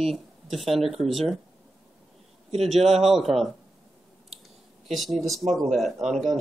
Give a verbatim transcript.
Defender cruiser, you get a Jedi holocron in case you need to smuggle that on a gunship.